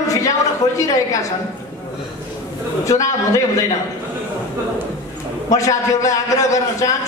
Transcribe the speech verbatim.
फिजाउन खोजिरहेका छन् चुनाव हुँदै हुँदैन म साथीहरूलाई आग्रह गर्न चाहन्छु